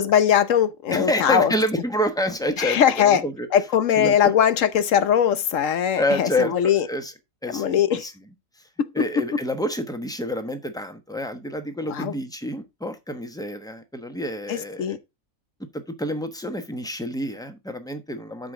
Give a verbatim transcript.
Sbagliato è un caos. cioè certo, non può più È come la guancia che si arrossa, eh, Eh eh, siamo certo, lì, eh sì, eh siamo sì, lì. eh sì. E e e la voce tradisce veramente tanto, eh, al di là di quello che Wow. dici, porca miseria, eh, quello lì Eh è sì. tutta tutta l'emozione finisce lì, eh, veramente in una mane